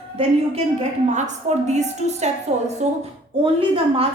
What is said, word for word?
then you can get marks for these two steps also. Only the marks